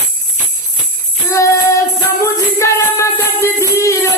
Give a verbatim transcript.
समझ कर